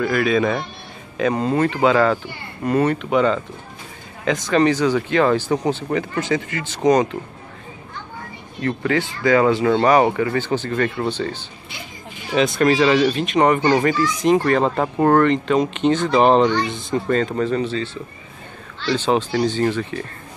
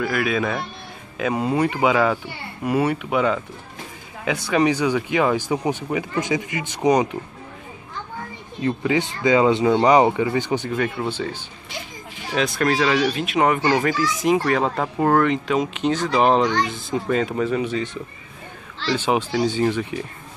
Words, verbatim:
Perder, né? É muito barato, muito barato. Essas camisas aqui, ó, estão com cinquenta por cento de desconto. E o preço delas normal, quero ver se consigo ver aqui pra vocês. Essa camisa era vinte e nove reais e noventa e cinco centavos e ela tá por, então, quinze dólares e cinquenta, mais ou menos isso. Olha só os tênisinhos aqui.